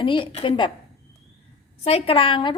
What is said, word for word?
อันนี้เป็นแบบไซส์กลางนะ